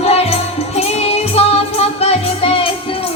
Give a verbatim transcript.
हे वाघा पर बैसू